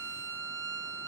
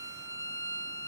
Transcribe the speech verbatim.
(no speech)